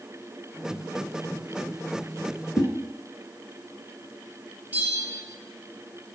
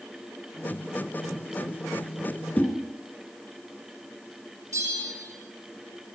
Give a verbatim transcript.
(no speech)